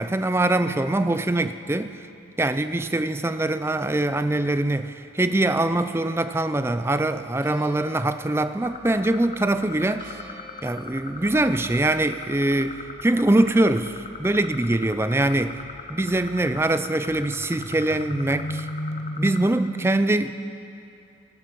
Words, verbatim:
zaten ama aramış olmam hoşuna gitti. Yani işte insanların annelerini hediye almak zorunda kalmadan ara, aramalarını hatırlatmak bence bu tarafı bile yani güzel bir şey. Yani e, çünkü unutuyoruz. Böyle gibi geliyor bana. Yani bize ne bileyim ara sıra şöyle bir silkelenmek. Biz bunu kendi